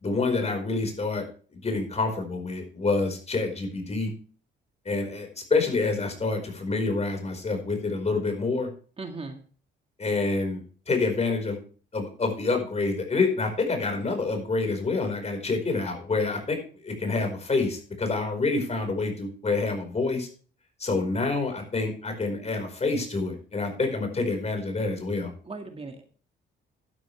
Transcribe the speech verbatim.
the one that I really started getting comfortable with was ChatGPT, and especially as I started to familiarize myself with it a little bit more Mhm. and take advantage of of, of the upgrades. That it, and I think I got another upgrade as well, and I got to check it out. Where I think it can have a face because I already found a way to where it have a voice. So now I think I can add a face to it, and I think I'm gonna take advantage of that as well. Wait a minute.